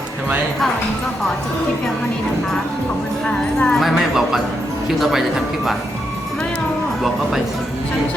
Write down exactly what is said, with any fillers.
ใช่ไหมค่ะวันนี้ก็ขอจบคลิปเพียงเท่านี้นะคะขอบคุณค่ะบ๊ายบายไม่ไม่บอกก่อนคลิปต่อไปจะทำคลิปหวานไม่เอาบอกเข้าไปสิ